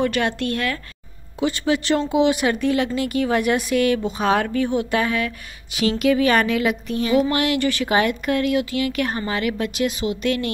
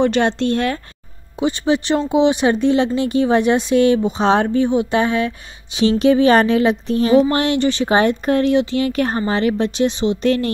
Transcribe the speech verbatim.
हो जाती है। कुछ बच्चों को सर्दी लगने की वजह से बुखार भी होता है, छींकें भी आने लगती हैं। वो माएँ जो शिकायत कर रही होती हैं कि हमारे बच्चे सोते नहीं